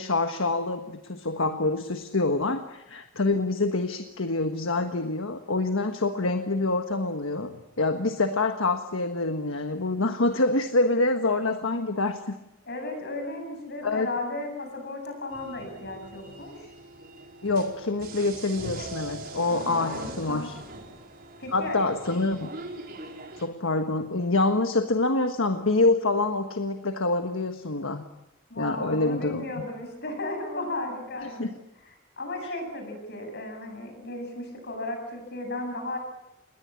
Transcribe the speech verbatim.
şarşalı bütün sokakları süslüyorlar. Tabii bu bize değişik geliyor, güzel geliyor. O yüzden çok renkli bir ortam oluyor. Ya bir sefer tavsiye ederim yani. Buradan otobüsle bile zorlasan gidersin. Evet öyleymiş ve Evet. herhalde pasaporta falan da ihtiyaç yokmuş. Yok, kimlikle geçebiliyorsun, evet. O artısı var. Peki Hatta sanırım, çok pardon, yanlış hatırlamıyorsam bir yıl falan o kimlikle kalabiliyorsun da. Yani Vallahi öyle bunu bir durum. bilmiyordum işte. Bu harika. Ama şey tabii ki e, hani gelişmişlik olarak Türkiye'den daha